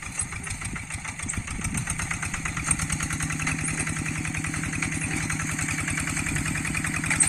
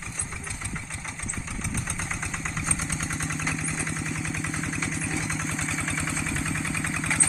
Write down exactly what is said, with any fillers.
(no speech)